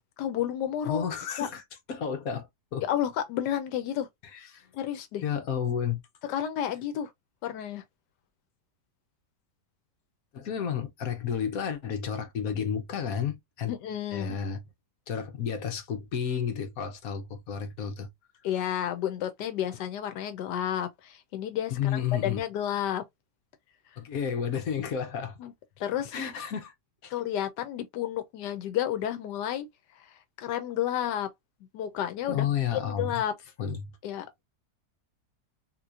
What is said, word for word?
Tahu Bolu Momoro, Oh, Kak? tahu tahu. Ya Allah, Kak, beneran kayak gitu. Serius deh. Ya ampun. Sekarang kayak gitu warnanya. Tapi memang ragdoll itu ada corak di bagian muka kan? Ada Mm-mm. corak di atas kuping gitu ya, kalau setahu kok kalau ragdoll tuh. Ya, buntutnya biasanya warnanya gelap. Ini dia sekarang badannya gelap. Oke, badannya gelap. Terus kelihatan di punuknya juga udah mulai krem gelap. Mukanya udah Oh ya makin gelap. ampun. Ya,